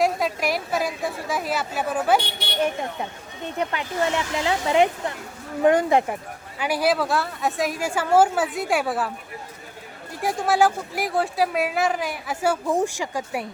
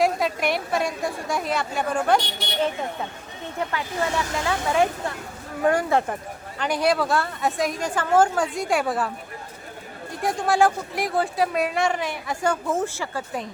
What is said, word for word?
तर ट्रेनपर्यंत सुद्धा हे आपल्याबरोबर येत असतात. इथे पाठीवाले आपल्याला बरेच मिळून जातात. आणि हे बघा असं इथे समोर मस्जिद आहे बघा. इथे तुम्हाला कुठली गोष्ट मिळणार नाही असं होऊ शकत नाही.